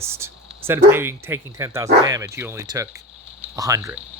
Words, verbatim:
instead of taking taking ten thousand damage, you only took a hundred.